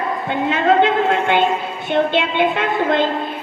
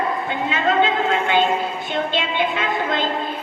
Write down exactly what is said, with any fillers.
पण नवं कसं बसाय शेवटी आपल्या सासूबाई